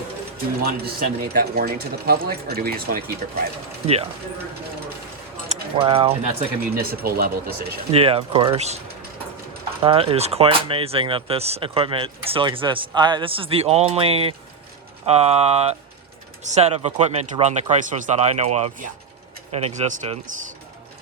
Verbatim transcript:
Do we want to disseminate that warning to the public, or do we just want to keep it private? Yeah. Wow. And that's like a municipal level decision. Yeah, of course. That is quite amazing that this equipment still exists. I, this is the only uh, set of equipment to run the Chryslers that I know of yeah. in existence.